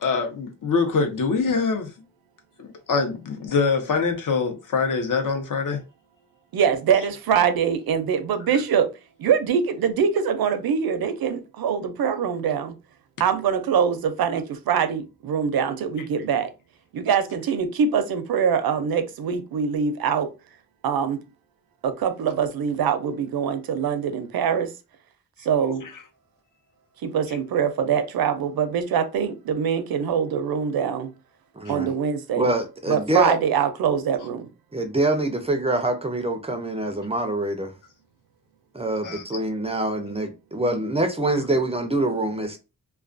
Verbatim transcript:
Uh, real quick, do we have uh, the Financial Friday? Is that on Friday? Yes, that is Friday, and then but Bishop, your deacon, the deacons are going to be here. They can hold the prayer room down. I'm going to close the Financial Friday room down till we get back. You guys continue keep us in prayer. Um, next week we leave out. Um, a couple of us leave out. We'll be going to London and Paris, so keep us in prayer for that travel. But Bishop, I think the men can hold the room down on the Wednesday. Well, uh, but Dale, Friday I'll close that room. Yeah, Dale need to figure out how come he don't come in as a moderator uh, between now and next. Well, next Wednesday we're gonna do the room. It's